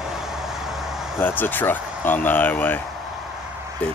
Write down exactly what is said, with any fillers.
That's a truck on the highway.